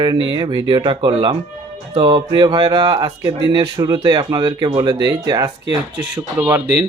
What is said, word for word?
নিয়ে ভিডিওটা করলাম। তো প্রিয় ভাইরা, আজকের দিনের শুরুতে আপনাদেরকে বলে দেই যে আজকে হচ্ছে শুক্রবার দিন।